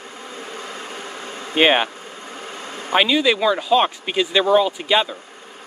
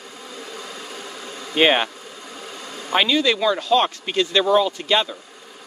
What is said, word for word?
Yeah. I knew they weren't hawks because they were all together.